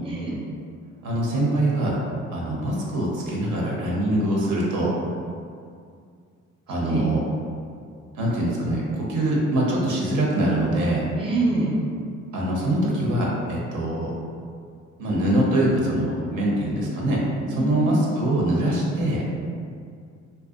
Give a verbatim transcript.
あの先輩が、あのマスクをつけながらランニングをするとあの、なんて言うんですかね、呼吸、ま、ちょっとしづらくなるのであの、その時は、えっと、ま、布というかその綿っていうんですかね、そのマスクを濡らして